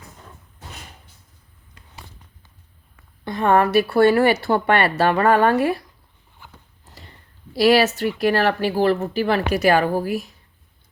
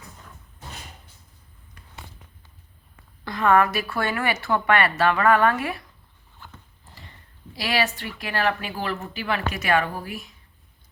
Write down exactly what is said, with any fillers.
ਹਾਂ ਦੇਖੋ ਇਹਨੂੰ ਇੱਥੋਂ ਆਪਾਂ ਇੱਦਾਂ ਬਣਾ ਲਾਂਗੇ। ਇਹ ਇਸ ਤਰੀਕੇ ਨਾਲ ਆਪਣੀ ਗੋਲ ਬੂਟੀ ਬਣ ਕੇ ਤਿਆਰ ਹੋ ਗਈ।